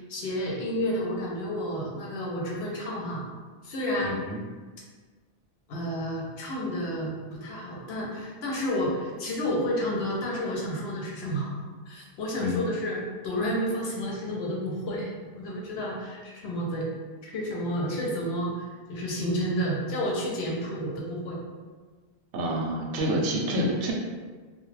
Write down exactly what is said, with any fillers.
学音乐的，我感觉我那个我只会唱哈，虽然嗯呃唱的不太好，但但是我其实我会唱歌，但是我想说的是什么？我想说的嗯是哆来咪发嗦拉西的我都不会，我都不知道是什么的，是什么是怎么就是形成的，叫我去简谱我都不会。啊，这个其这这